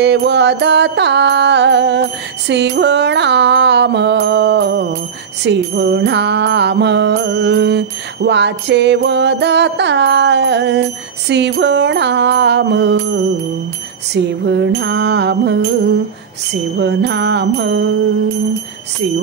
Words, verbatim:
वदता शिवनाम शिवनाम वाचे वदता शिवनाम शिवनाम शिवनाम शिव